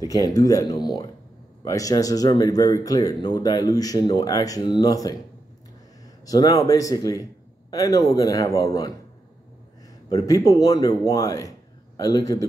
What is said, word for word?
They can't do that no more. Vice Chancellor Zerr made it very clear. No dilution, no action, nothing. So now, basically, I know we're going to have our run. But if people wonder why I look at the